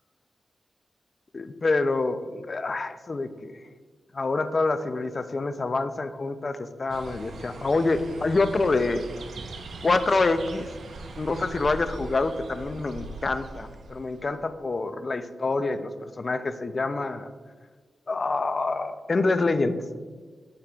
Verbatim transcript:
Pero, ah, eso de que ahora todas las civilizaciones avanzan juntas está medio chafa. Oye, hay otro de cuatro equis, no sé si lo hayas jugado, que también me encanta, pero me encanta por la historia y los personajes. Se llama ah, Endless Legends.